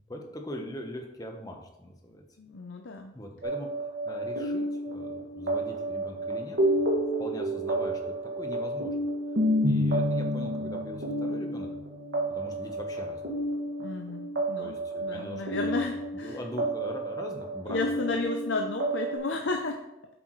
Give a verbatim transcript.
Это такой лё лёгкий обман, что называется. Ну да. Вот, поэтому, э, решить, э, заводить ли ребенка или нет, э, вполне осознавая, что это такое, невозможно. И это я понял, когда появился второй ребенок, потому что дети вообще разные. Мгм. То Ну есть, я да, немножко наверно. говорю от двух ра разных Я браков. остановилась на одном, поэтому